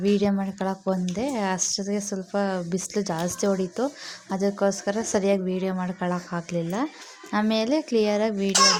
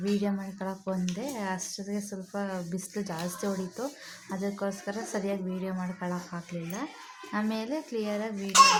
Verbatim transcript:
Video ಮಾಡ್ಕೊಳಕ್ಕೆ ಬಂದೆ. ಅಷ್ಟೊತ್ತಿಗೆ ಸ್ವಲ್ಪ ಬಿಸಿಲು ಜಾಸ್ತಿ ಹೊಡಿತು, ಅದಕ್ಕೋಸ್ಕರ ಸರಿಯಾಗಿ ವೀಡಿಯೋ ಮಾಡ್ಕೊಳಕ್ಕಾಗಲಿಲ್ಲ. ಆಮೇಲೆ ಕ್ಲಿಯರಾಗಿ ವೀಡಿಯೋ